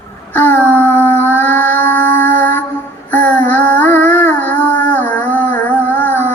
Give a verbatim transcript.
ആ